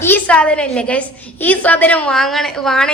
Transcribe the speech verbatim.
ഈ സാധനം ഇല്ലേ ഗൈസ്, ഈ സാധനം വാങ്ങണ വാങ്ങ